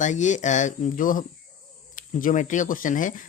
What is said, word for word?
अतः ये जो ज्योमेट्री का क्वेश्चन है